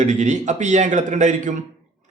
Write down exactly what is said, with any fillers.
Degree. അപ്പോൾ ഈ angle എത്ര ഉണ്ടായിരിക്കും?